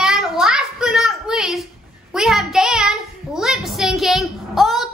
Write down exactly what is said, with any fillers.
And last but not least, we have Dan lip syncing all